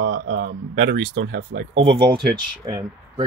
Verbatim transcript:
uh, um, batteries don't have like over voltage and